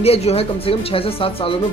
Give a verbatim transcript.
India जो है कम से कम छह से सात सालों में